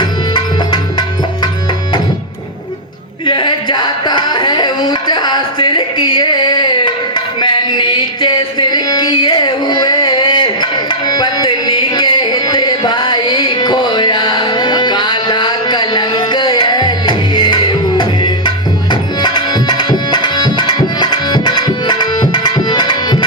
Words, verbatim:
यह जाता है ऊंचा सिर किए, मैं नीचे सिर किए हुए, पत्नी के हित भाई खोया, काला कलंक है लिए हुए।